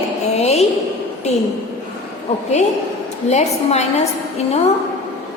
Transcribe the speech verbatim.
eighteen. Okay, let's minus in a